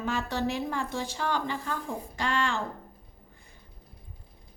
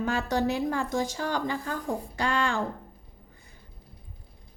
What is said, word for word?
มาตัวเน้นมาตัวชอบนะคะหกเก้า